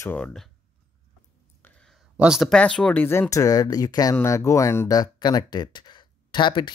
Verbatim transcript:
password. Once the password is entered, you can uh, go and uh, connect it. Tap it